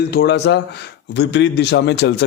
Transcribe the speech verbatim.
थोड़ा सा विपरीत दिशा में चल सकता है।